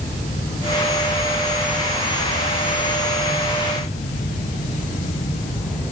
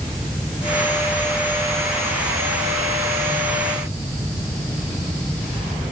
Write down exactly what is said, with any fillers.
(no speech)